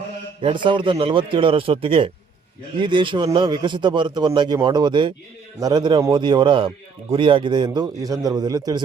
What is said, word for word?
ಎರಡು ಸಾವಿರದ ನಲವತ್ತೇಳರಷ್ಟೊತ್ತಿಗೆ ಈ ದೇಶವನ್ನು ವಿಕಸಿತ ಭಾರತವನ್ನಾಗಿ ಮಾಡುವುದೇ ನರೇಂದ್ರ ಮೋದಿಯವರ ಗುರಿಯಾಗಿದೆ ಎಂದು ಈ ಸಂದರ್ಭದಲ್ಲಿ ತಿಳಿಸಿದ್ದಾರೆ.